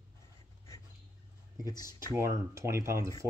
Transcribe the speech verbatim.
I think it's two hundred twenty pounds of